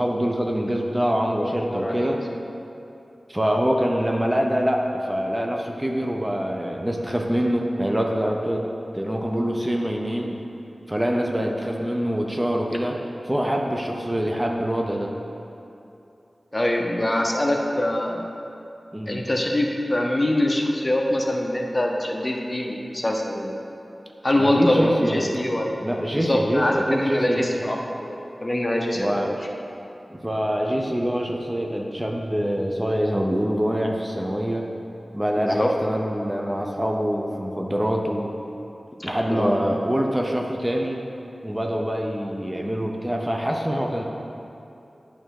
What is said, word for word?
دول خدوا الانجاز بتاعه وعملوا شركه وكده. فهو كان لما لقى ده لا، فلقى نفسه كبر وبقى الناس تخاف منه. يعني الوقت ده هو كان بيقول له سي ماي نيم، فلقى الناس بقت تخاف منه واتشهر وكده، فهو حب الشخصيه دي، حب الوضع ده. طيب اسالك مم. انت شايف مين الشخصيات مثلا اللي انت اتشديت ليه في المسلسل ده؟ هل اكيد والتر ولا جيسي. جيسي ولا لا جيسي بالظبط؟ انا عايز جيسي اكيد اتكلم على جيسي. جيسي اكتر، كلمني على جيسي و... اكتر. فجيسي بقى شخصية كان شاب صايع زي ما بيقولوا، ضايع في الثانوية، بعدها راح بالظبط. يشتغل مع أصحابه في المخدرات و... لحد ما وولتر شافه تاني وبدأوا بقى يعملوا بتاع، فحس إن هو كان